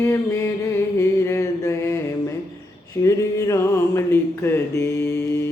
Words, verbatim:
मेरे हृदय में श्री राम लिख दे।